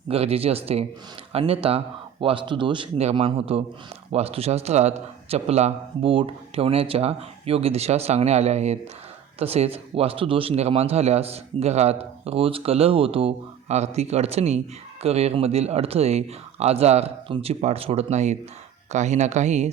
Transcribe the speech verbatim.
गरजेचे असते, अन्यथा वास्तुदोष निर्माण होतो. वास्तुशास्त्रात चपला, बूट ठेवण्याच्या योग्य दिशा सांगण्यात आल्या आहेत. तसेच वास्तुदोष निर्माण झाल्यास घरात रोज कलह होतो, आर्थिक अडचणी, करिअरमधील अडथळे, आजार तुमची पाठ सोडत नाहीत. काही ना काही